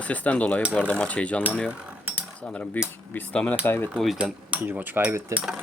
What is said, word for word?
Sesten dolayı bu arada maç heyecanlanıyor. Sanırım büyük bir stamina kaybetti. O yüzden ikinci maçı kaybetti.